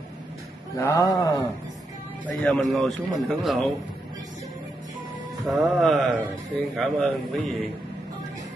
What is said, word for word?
Đó, bây giờ mình ngồi xuống mình hưởng thụ. Đó, Thiên cảm ơn quý vị.